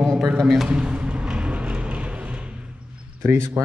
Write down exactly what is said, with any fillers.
Um apartamento, hein? Três quartos.